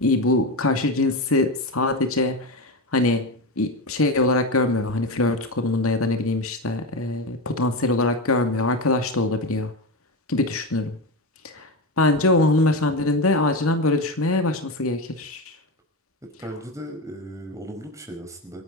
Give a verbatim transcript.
İyi, bu karşı cinsi sadece hani şey olarak görmüyor. Hani flört konumunda ya da ne bileyim işte e, potansiyel olarak görmüyor. Arkadaş da olabiliyor gibi düşünürüm. Bence o hanımefendinin de acilen böyle düşünmeye başlaması gerekir. Evet, bence de e, olumlu bir şey aslında.